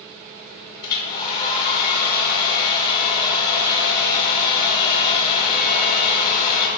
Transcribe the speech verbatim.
(no speech)